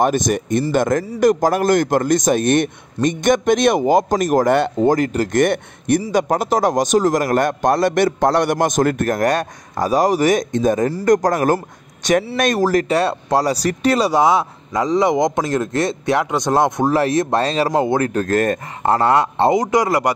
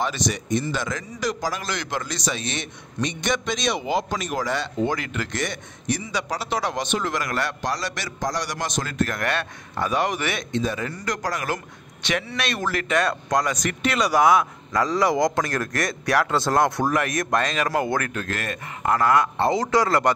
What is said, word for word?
வாரிசு இந்த ரெண்டு படங்களும் இப்போ ரிலீஸ் ஆகி மிகப்பெரிய ஓப்பனிங்கோட ஓடிட்டுருக்கு. இந்த படத்தோட வசூல் விவரங்களை பல பேர் பல விதமாக சொல்லிட்டு இருக்காங்க. அதாவது இந்த ரெண்டு படங்களும் சென்னை உள்ளிட்ட பல சிட்டியில் தான் நல்ல ஓப்பனிங் இருக்குது. தியேட்டர்ஸ் எல்லாம் ஃபுல்லாகி பயங்கரமாக ஓடிட்டுருக்கு. ஆனால் அவுட்டோரில்